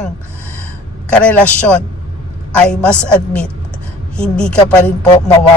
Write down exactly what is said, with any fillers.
karelasyon, I must admit, hindi ka pa rin po mawawala